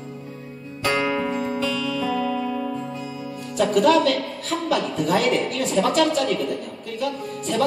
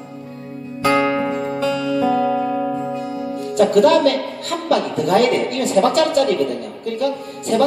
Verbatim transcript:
자, 그 다음에 한 박이 더 가야 돼요. 이건 세 박자짜리거든요. 그러니까 세 박